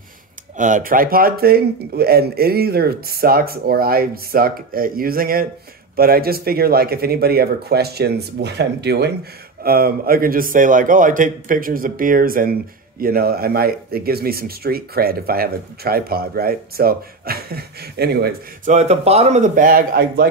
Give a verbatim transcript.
uh, tripod thing, and it either sucks or I suck at using it. But I just figure, like, if anybody ever questions what I'm doing, um, I can just say, like, oh, I take pictures of beers, and, you know, I might, it gives me some street cred if I have a tripod, right? So anyways, so at the bottom of the bag, I like